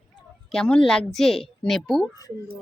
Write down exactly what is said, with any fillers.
কেমন লাগছে নেপু?